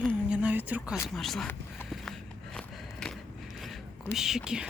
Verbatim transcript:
У мене навіть рука змерзла. Кущики.